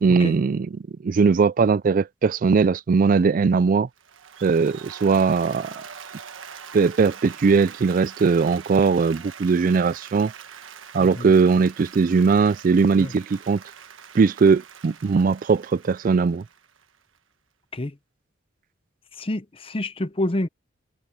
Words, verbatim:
hum, je ne vois pas d'intérêt personnel à ce que mon A D N à moi euh, soit pe- perpétuel, qu'il reste euh, encore euh, beaucoup de générations, alors Mhm. qu'on est tous des humains, c'est Mhm. l'humanité qui compte plus que m- ma propre personne à moi. Ok. Si, si je te posais une